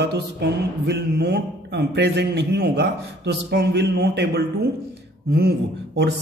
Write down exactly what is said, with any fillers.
तो sperm will not present नहीं होगा, तो sperm will not able to move और